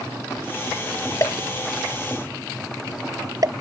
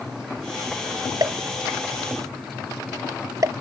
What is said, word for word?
(no speech)